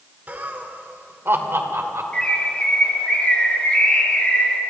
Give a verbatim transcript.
Ha ha ha ha!